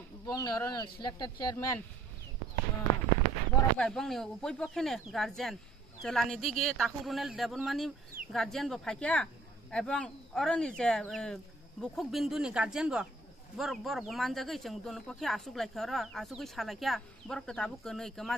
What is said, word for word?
बंगनायाव selected chairman बरक भाई बंगनी उपपक्षे guardian चलानी दिगे ताकू रुनेल देवरमानी गार्जेन बो फाइकिया एवं अरनी जे बुखुक बिंदुनी गार्जेन बो बरक बरक मानजागै जों दोनों पक्षे आसुक लाइखर आसुकै सालाइकिया बरक ताबु कनै